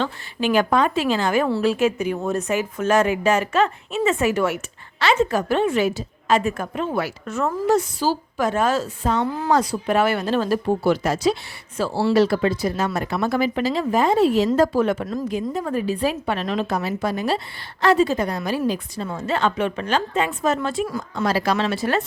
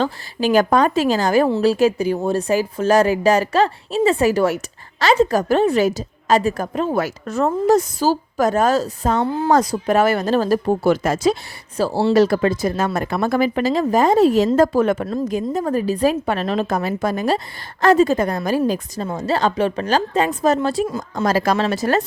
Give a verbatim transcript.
நீங்கள் பார்த்தீங்கன்னாவே உங்களுக்கே தெரியும். ஒரு சைடு ஃபுல்லாக ரெட்டாக இருக்கா, இந்த சைடு ஒயிட், அதுக்கப்புறம் ரெட், அதுக்கப்புறம் ஒயிட். ரொம்ப சூப்பராக செம்ம சூப்பராகவே வந்து வந்து பூ கோர்த்தாச்சு. ஸோ உங்களுக்கு பிடிச்சிருந்தா மறக்காமல் கமெண்ட் பண்ணுங்கள். வேறு எந்த பூவில் பண்ணணும், எந்த மாதிரி டிசைன் பண்ணணும்னு கமெண்ட் பண்ணுங்கள். அதுக்கு தகுந்த மாதிரி நெக்ஸ்ட் நம்ம வந்து அப்லோட் பண்ணலாம். தேங்க்ஸ் ஃபார் வாட்சிங். மறக்காமல் நம்ம சேனலை